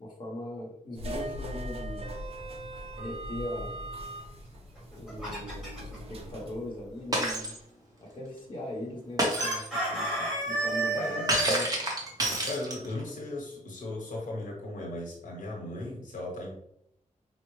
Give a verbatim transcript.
uma forma esdrúxula de reter a, os espectadores ali, né? Até viciar eles, né? Cara, eu não sei a sua, sua família como é, mas a minha mãe, se ela tá em